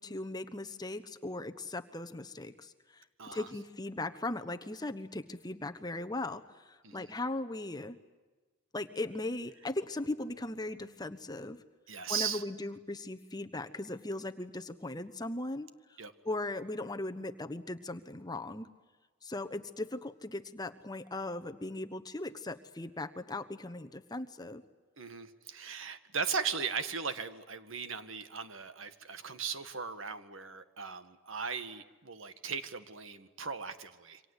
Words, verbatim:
to make mistakes or accept those mistakes, Uh-huh. taking feedback from it. Like you said, you take to feedback very well. Like, Mhm. how are we like, it may I think some people become very defensive whenever Yes. we do receive feedback 'cause it feels like we've disappointed someone Yep. or we don't want to admit that we did something wrong. So, it's difficult to get to that point of being able to accept feedback without becoming defensive. Mhm. That's actually I feel like I I lean on the on the I've I've come so far around where, um, I will, like, take the blame proactively.